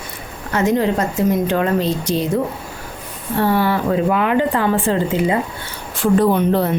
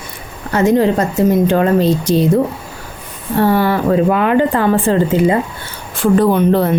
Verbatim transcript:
അതിനൊരു പത്ത് മിനിറ്റോളം വെയിറ്റ് ചെയ്തു. ഒരുപാട് താമസം എടുത്തില്ല. ഫുഡ് കൊണ്ടുവന്നു.